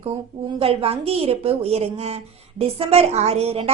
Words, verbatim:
உங்கள் வங்கி இருப்பு உயருங்க. டிசம்பர் ஆறு